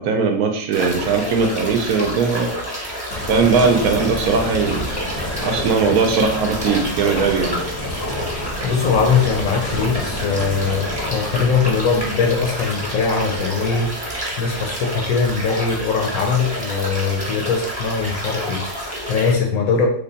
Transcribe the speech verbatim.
تعمل الماتش مش عارف يوم الخميس وبتاع فاهم بقى الكلام ده الصراحة يعني حاسس إن الموضوع الصراحة عبثي جامد أوي يعني. بص هو عمل كان معاك فلوس بس آه، هو تقريبا كان الموضوع بادئ أصلا بطريقة عمل يعني نصحى الصبح كده نلاقي ورقة اتعملت وفي قصة اسمها مش عارف ايه. أنا آسف ما دورة